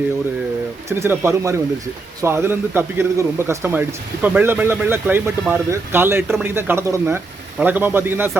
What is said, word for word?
ஒரு சின்ன சின்ன பரு மாதிரி வந்துருச்சு. ஸோ அதுலேருந்து தப்பிக்கிறதுக்கு ரொம்ப கஷ்டமாயிடுச்சு. இப்போ மெல்ல மெல்ல மெல்ல கிளைமேட் மாறுது. காலைல எட்டரை மணிக்கு தான் கடை திறந்தேன். வழக்கமாக பார்த்தீங்கன்னா